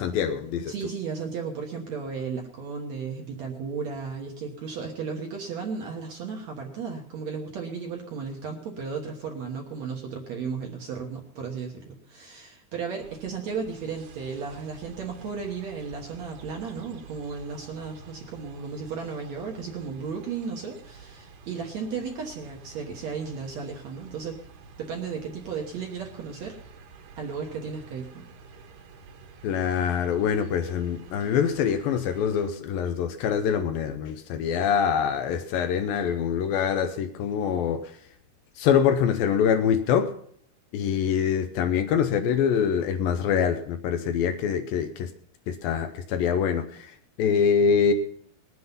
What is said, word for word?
Santiago, dices Sí, tú. sí, a Santiago, por ejemplo, eh, Las Condes, Vitacura, y es que incluso es que los ricos se van a las zonas apartadas, como que les gusta vivir igual como en el campo, pero de otra forma, no como nosotros que vivimos en los cerros, ¿no? Por así decirlo. Pero a ver, es que Santiago es diferente, la, la gente más pobre vive en la zona plana, ¿no? Como en las zonas así como, como si fuera Nueva York, así como Brooklyn, no sé. Y la gente rica se, se, se aísla, se aleja, ¿no? Entonces, depende de qué tipo de Chile quieras conocer, al lugar que tienes que ir, ¿no? Claro, bueno, pues em, a mí me gustaría conocer los dos, las dos caras de la moneda. Me gustaría estar en algún lugar así como solo por conocer un lugar muy top y también conocer el, el más real. Me parecería que, que, que es- que está, que estaría bueno. Eh,